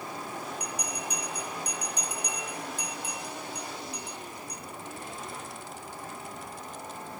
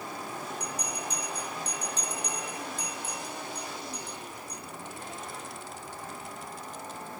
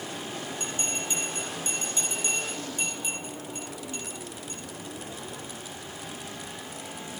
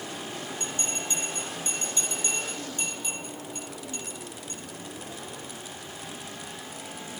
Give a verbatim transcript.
(no speech)